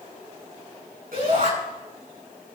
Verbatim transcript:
(no speech)